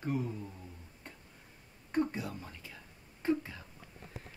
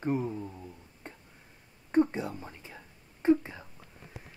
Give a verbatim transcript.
Good. Good girl, Monica. Good girl.